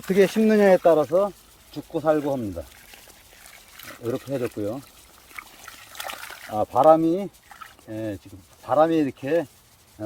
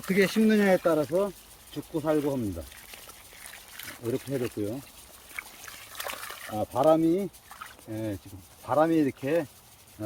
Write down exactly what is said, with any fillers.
어떻게 심느냐에 따라서 죽고 살고 합니다. 이렇게 해뒀고요. 아, 바람이, 예, 지금 바람이 이렇게